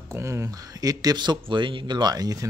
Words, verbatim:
cũng ít tiếp xúc với những cái loại như thế